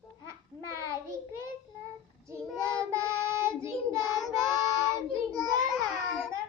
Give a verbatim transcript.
Merry Christmas, jingle bell, jingle bell, jingle all the